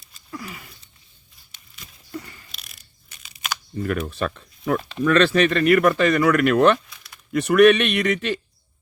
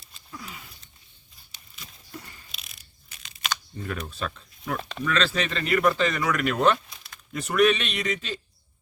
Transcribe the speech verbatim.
ಹಿಂದ್ಗಡೆ ಹೋಗಿ ಸಾಕು ನೋಡಿ. ನೋಡ್ರಿ ಸ್ನೇಹಿತರೆ, ನೀರು ಬರ್ತಾ ಇದೆ ನೋಡ್ರಿ. ನೀವು ಈ ಸುಳಿಯಲ್ಲಿ ಈ ರೀತಿ